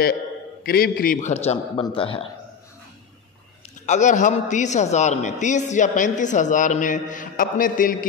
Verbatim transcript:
करीब करीब खर्चा बनता है। अगर हम तीस हज़ार में तीस या पैंतीस हज़ार में अपने तिल की